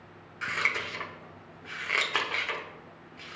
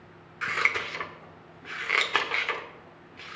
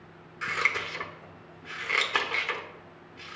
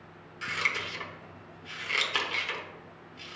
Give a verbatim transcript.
(no speech)